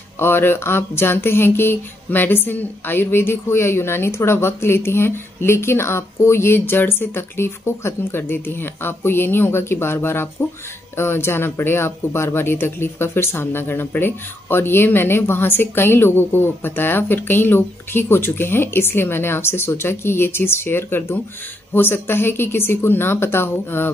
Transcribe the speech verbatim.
और आप जानते हैं कि मेडिसिन आयुर्वेदिक हो या यूनानी थोड़ा वक्त लेती हैं, लेकिन आपको ये जड़ से तकलीफ को खत्म कर देती हैं। आपको ये नहीं होगा कि बार बार आपको जाना पड़े, आपको बार बार ये तकलीफ का फिर सामना करना पड़े। और ये मैंने वहां से कई लोगों को बताया, फिर कई लोग ठीक हो चुके हैं, इसलिए मैंने आपसे सोचा कि ये चीज शेयर कर दूं। हो सकता है कि किसी को ना पता हो